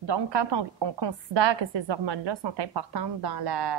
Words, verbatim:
Donc, quand on, on considère que ces hormones-là sont importantes dans la